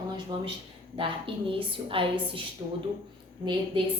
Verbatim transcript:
Nós vamos dar início a esse estudo desse